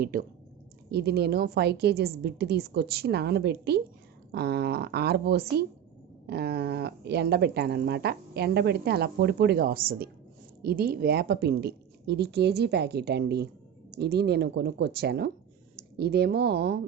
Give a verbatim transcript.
ఇది నేను five kgs bit తీసుకొచ్చి నానబెట్టి ఆరబోసి ఎండబెట్టాను అనమాట. ఎండబెడితే అలా పొడి పొడిగా వస్తుంది. ఇది వేపపిండి, ఇది కేజీ ప్యాకెట్ అండి. ఇది నేను కొనుక్కొచ్చాను. ఇదేమో